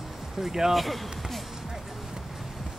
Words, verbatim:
Here we go.